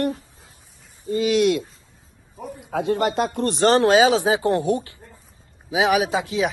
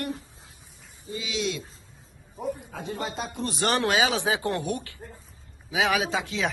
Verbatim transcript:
E a gente vai estar tá cruzando elas, né, com o Hulk. Né? Olha, tá aqui, ó.